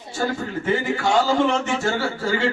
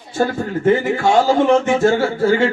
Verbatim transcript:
చనిపోయింది. దేని కాలంలో జరగ జరిగే